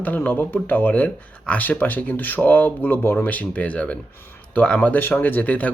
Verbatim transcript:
তাহলে নবাবপুর টাওয়ারের আশেপাশে কিন্তু সবগুলো বড় মেশিন পেয়ে যাবেন। তো আমাদের সঙ্গে যেতেই থাকুন।